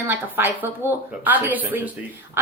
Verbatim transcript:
in like a five foot pool, obviously